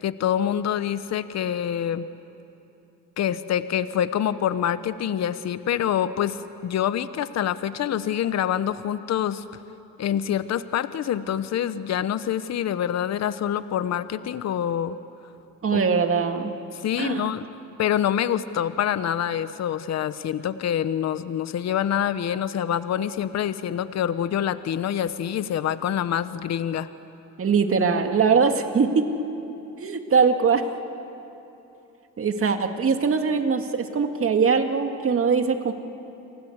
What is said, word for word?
que todo el mundo dice que, que, este, que fue como por marketing y así, pero pues yo vi que hasta la fecha lo siguen grabando juntos en ciertas partes, entonces ya no sé si de verdad era solo por marketing o, O de o verdad. sí, no, pero no me gustó para nada eso, o sea, siento que no, no se lleva nada bien, o sea, Bad Bunny siempre diciendo que orgullo latino y así, y se va con la más gringa. Literal, la verdad sí, tal cual. Exacto. Y es que no sé, no sé, es como que hay algo que uno dice como